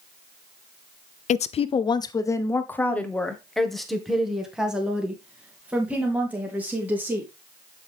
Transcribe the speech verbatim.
Its people once within more crowded were, ere the stupidity of Casalodi, from Pinamonte had received deceit.